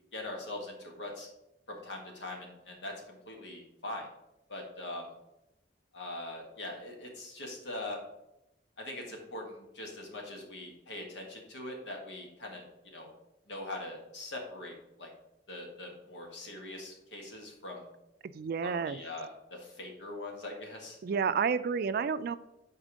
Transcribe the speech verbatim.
get ourselves into ruts from time to time, and, and that's completely fine. But um, uh, yeah, it, it's just, uh, I think it's important just as much as we pay attention to it, that we kind of, you know, know how to separate like the, the more serious cases from, from Yes. the, uh, the faker ones, I guess. Yeah, I agree, and I don't know